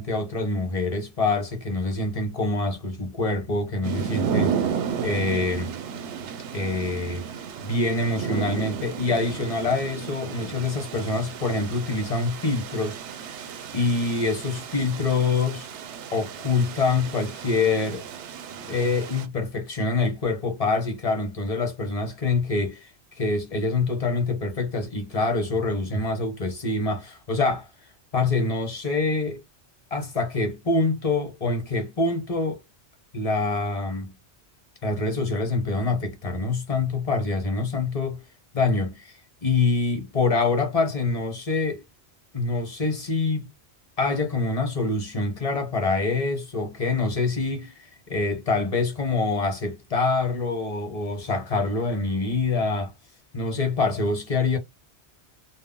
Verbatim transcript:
a otras mujeres, parce, que no se sienten cómodas con su cuerpo, que no se sienten eh, eh, bien emocionalmente. Y adicional a eso, muchas de esas personas, por ejemplo, utilizan filtros, y esos filtros ocultan cualquier eh, imperfección en el cuerpo, parce, y claro, entonces las personas creen que, que es, ellas son totalmente perfectas, y claro, eso reduce más autoestima. O sea, parce, no sé hasta qué punto o en qué punto la, las redes sociales empezaron a afectarnos tanto, parce, a hacernos tanto daño. Y por ahora, parce, no sé, no sé si haya como una solución clara para eso, o qué, no sé si eh, tal vez como aceptarlo o sacarlo de mi vida, no sé, parce, ¿vos qué harías?